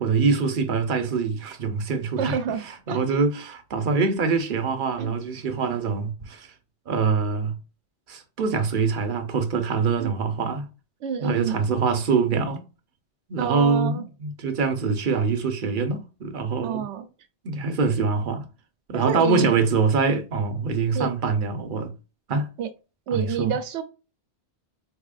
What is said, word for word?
我的艺术细胞又再次涌现出来，然后就打算诶再去学画画，然后就去画那种呃不是讲水彩啦 ，poster color 那种画画，嗯然后也尝试画素描，然后哦就这样子去了艺术学院了，然后哦，你还是很喜欢画，然后可是到目前为你止我在哦我已经上你班了，我啊你啊你你的你说。书